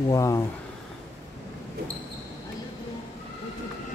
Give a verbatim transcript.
Wow.